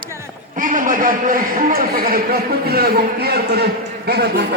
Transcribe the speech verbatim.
তিন নম্বর জাতীয় সুন্দর সেখানে প্রস্তুত ছিলেন এবং ক্লিয়ার করে